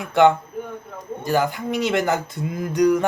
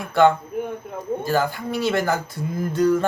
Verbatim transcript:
그러니까 이제 나 상민이 맨날 든든한